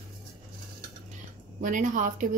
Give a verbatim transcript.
one and a half tablespoon